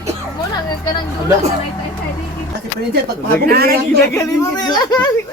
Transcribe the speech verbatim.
Mo na ka nang dulo na tayo tayo dito. Kasi pwede pag pabog.